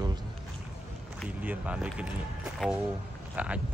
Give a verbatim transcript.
thì liên bán với cái ô tại